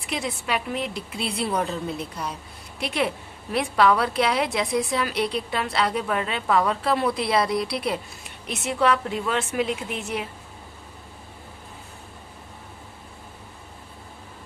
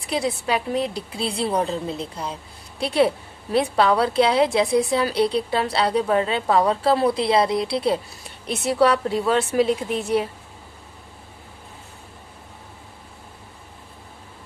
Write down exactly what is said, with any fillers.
इसके रिस्पेक्ट में decreasing order में लिखा है, ठीक है। मीन्स पावर क्या है, जैसे जैसे हम एक एक टर्म्स आगे बढ़ रहे हैं पावर कम होती जा रही है, ठीक है। इसी को आप रिवर्स में लिख दीजिए।